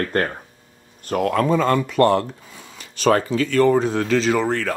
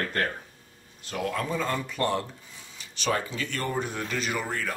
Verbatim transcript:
right there. So I'm going to unplug so I can get you over to the digital readout.